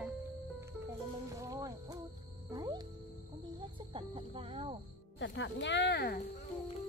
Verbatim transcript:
Đây là mình rồi. Ôi, đấy, con đi hết sức cẩn thận vào. Cẩn thận nha.